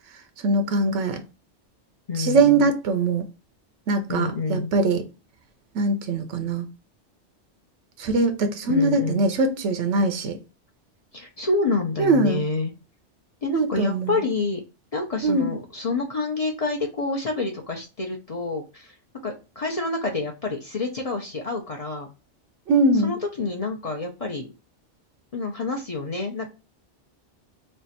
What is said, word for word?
その考え。う自然だん。と思う。なんうんか、やっうん。ぱり、なんていうのかな。それ、だってそうんだってね、ん。しょっちゅうじゃないし。そうなんだようん、ね。で、ないんかやっぱと思う。り、なんかそうん、の、その歓迎会でこうおしゃべりとかしてると、なんか会社の中でやっぱりすれ違うし会うから、そのうん。時になんかやっぱり、うん、話すよね。な